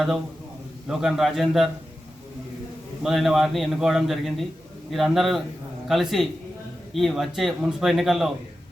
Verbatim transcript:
యాదవ్, లోకన్ రాజేందర్ మొదలైన వారిని ఎన్నుకోవడం జరిగింది. వీరందరూ కలిసి ఈ వచ్చే మున్సిపల్ ఎన్నికల్లో